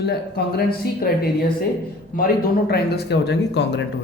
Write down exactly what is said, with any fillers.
कॉन्ग्रेंसी criteria से हमारी दोनों ट्राइंगल्स क्या हो जाएंगी, कॉन्ग्रेंट हो